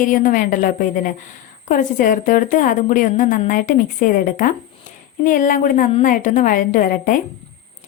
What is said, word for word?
എരിയൊന്നും വേണ്ടല്ലോ അപ്പോൾ ഇതിന് കുറച്ച് ചേർത്ത് കൊടുത്ത് അതും കൂടി ഒന്ന് നന്നായിട്ട് മിക്സ് ചെയ്തെടുക്കാം. ഇനി എല്ലാം കൂടി നന്നായിട്ടൊന്ന് വഴണ്ട് വരട്ടെ.